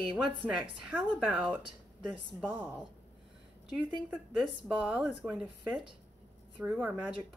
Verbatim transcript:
What's next? How about this ball? Do you think that this ball is going to fit through our magic